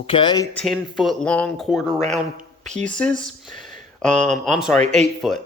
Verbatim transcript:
okay? ten foot long quarter round pieces. Um, I'm sorry, eight foot.